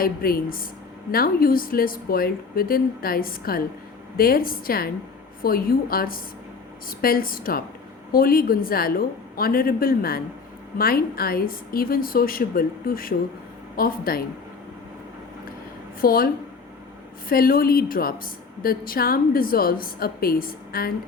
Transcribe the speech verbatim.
thy brains, now useless boiled within thy skull, there stand, for you are spell stopped. Holy Gonzalo, honorable man, mine eyes even sociable to show of thine. Fall, fellowly drops, the charm dissolves apace, and